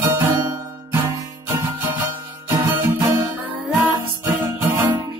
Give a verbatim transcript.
(no speech)